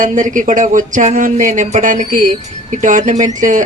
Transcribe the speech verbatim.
అందరికీ కూడా ఉత్సాహాన్ని నింపడానికి ఈ టోర్నమెంట్